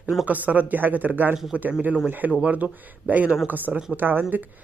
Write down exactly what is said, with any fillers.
المكسرات دي حاجه ترجع لك، ممكن تعملي لهم الحلو برده باي نوع مكسرات متاح عندك.